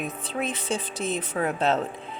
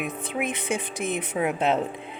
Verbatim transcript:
three fifty for about